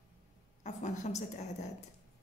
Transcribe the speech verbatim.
عفوا خمسة أعداد.